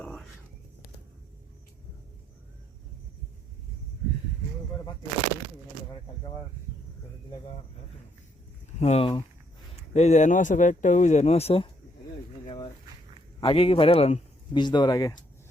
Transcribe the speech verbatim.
হ্যাঁ এই যে এনো আছে কয়েকটা, ওই যে এনো আছে। আগে কি পারেন বীজ দেওয়ার আগে?